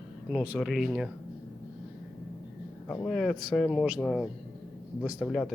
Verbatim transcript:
ну, сверління. Але це можна виставляти